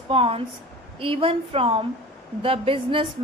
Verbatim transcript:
response even from the businessman.